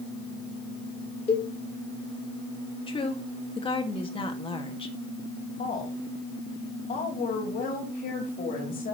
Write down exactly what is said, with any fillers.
True, the garden is not large. All. All were well cared for and